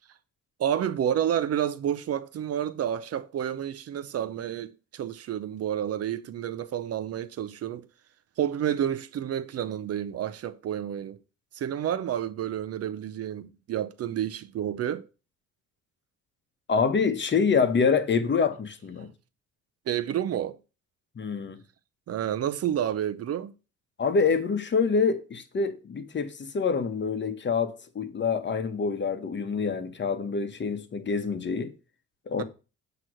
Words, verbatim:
Abi bu aralar biraz boş vaktim vardı da ahşap boyama işine sarmaya çalışıyorum bu aralar. Eğitimlerine falan almaya çalışıyorum. Hobime dönüştürme planındayım ahşap boyamayı. Senin var mı abi böyle önerebileceğin yaptığın değişik bir hobi? Abi şey ya bir ara Ebru yapmıştım ben. Ebru mu? Hmm. Ha, nasıldı abi Ebru? Abi Ebru şöyle işte bir tepsisi var onun böyle kağıtla aynı boylarda uyumlu yani kağıdın böyle şeyin üstünde gezmeyeceği. O.